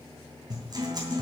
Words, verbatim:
(no speech)